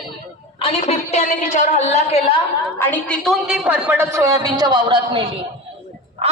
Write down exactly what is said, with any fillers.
आणि बिबट्याने तिच्यावर हल्ला केला आणि तिथून ती फडफडत सोयाबीनच्या वावरात नेली।